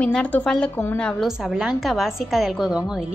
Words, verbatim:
Combinar tu falda con una blusa blanca básica de algodón o de lino.